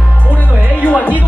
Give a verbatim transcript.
俺の英雄は二度